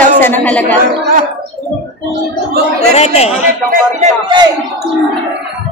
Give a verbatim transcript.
Saan ang halaga? Rete.